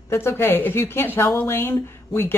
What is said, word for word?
That's okay. If you can't shallow lane, we get